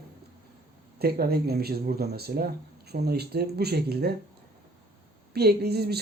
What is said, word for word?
Tekrar eklemişiz burada mesela. Sonra işte bu şekilde bir ekleyeceğiz, bir